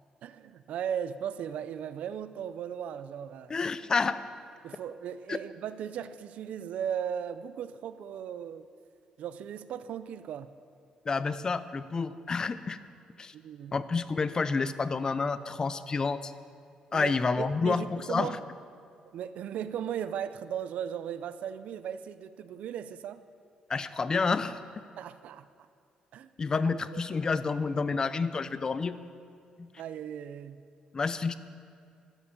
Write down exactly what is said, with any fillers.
Ouais, je pense qu'il va, il va vraiment t'en vouloir. Genre, euh, il faut, il, il va te dire que tu utilises euh, beaucoup trop. euh, genre, tu l'utilises pas tranquille, quoi. Ah ben ça, le pauvre. En Mhm. plus, combien de fois je le laisse pas dans ma main, transpirante. Ah, il Mais, va m'en mais, mais du vouloir coup, pour ça. comment, mais, mais comment il va être dangereux? Genre, il va s'allumer, il va essayer de te brûler, c'est ça? Ah, je crois bien, hein. Il va mettre tout son gaz dans, mon- dans mes narines quand je vais dormir. Aïe, aïe, aïe. M'asphyxie.